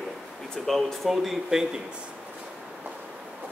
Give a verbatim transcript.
It's about four D paintings.